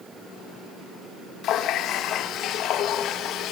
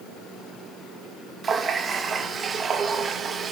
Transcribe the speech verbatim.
(no speech)